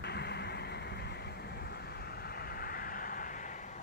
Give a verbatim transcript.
(no speech)